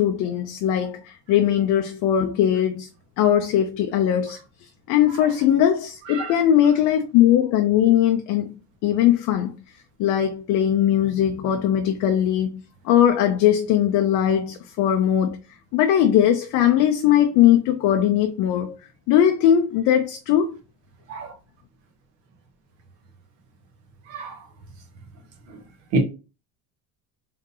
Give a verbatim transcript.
routines like reminders for kids or safety alerts. And for singles, it can make life more convenient and even fun, like playing music automatically or adjusting the lights for mood. But I guess families might need to coordinate more. Do you think that's true?